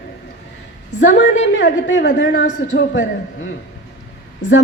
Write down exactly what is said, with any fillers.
ज़माने में अॻिते वधण सुठो पर